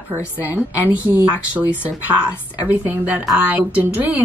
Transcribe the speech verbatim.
person, and he actually surpassed everything that I hoped and dreamed